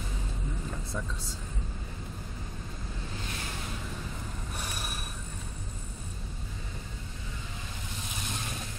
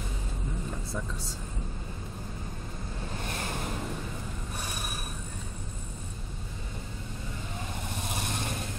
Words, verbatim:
Na, Sackgasse.